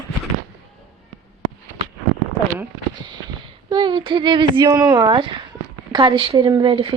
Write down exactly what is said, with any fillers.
Tamam. Böyle bir televizyonu var. Kardeşlerim böyle